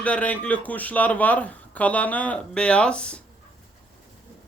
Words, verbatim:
Burada renkli kuşlar var. Kalanı beyaz.